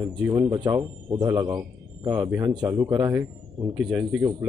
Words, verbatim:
जीवन बचाओ पौधा लगाओ का अभियान चालू करा है। उनकी जयंती के उपलक्ष्य